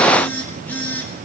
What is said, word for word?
(no speech)